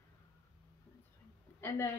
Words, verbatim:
That's fine. And then